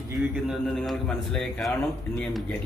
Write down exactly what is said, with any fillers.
ജീവിക്കുന്നതെന്ന് നിങ്ങൾക്ക് മനസ്സിലായി കാണും എന്ന് ഞാൻ വിചാരിക്കുന്നു.